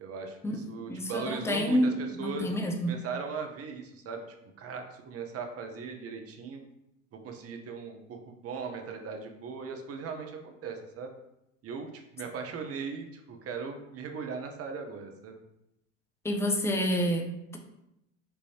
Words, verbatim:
Eu acho que Hum, isso, tipo, isso não valorizou muito as tem, não tem pessoas, mesmo. começaram a ver isso, sabe? Tipo, caraca, se eu começar a fazer direitinho, vou conseguir ter um corpo bom, uma mentalidade boa, e as coisas realmente acontecem, sabe? E eu, tipo, me apaixonei, tipo, quero mergulhar nessa área agora, sabe? E você